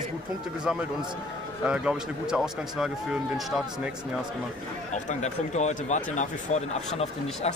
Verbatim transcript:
gut Punkte gesammelt und äh, glaube ich, eine gute Ausgangslage für den Start des nächsten Jahres gemacht. Auch dank der Punkte heute wart ihr nach wie vor den Abstand auf den Lichtachsen